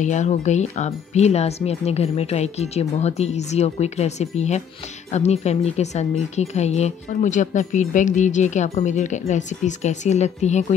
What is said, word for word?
तैयार हो गई। आप भी लाजमी अपने घर में ट्राई कीजिए, बहुत ही इजी और क्विक रेसिपी है। अपनी फैमिली के साथ मिलके खाइए और मुझे अपना फीडबैक दीजिए कि आपको मेरी रेसिपीज़ कैसी लगती हैं। कोई